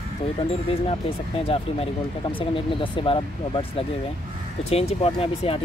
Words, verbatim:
तो ये twenty rupees में आप ले सकते हैं जाफरी मैरीगोल्ड का। कम से कम एक में दस से बारह बर्ड्स लगे हुए हैं। तो छः इंची पॉट में अभी से आठ